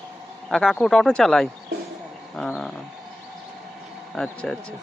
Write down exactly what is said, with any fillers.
কাকু টোটো চালায়? আচ্ছা আচ্ছা।